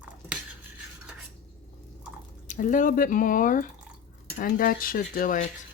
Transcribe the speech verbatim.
A little bit more, and that should do it.